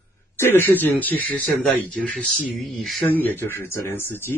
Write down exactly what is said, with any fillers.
这个事情其实现在已经是系于一身，也就是泽连斯基。